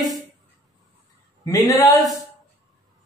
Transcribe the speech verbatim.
minerals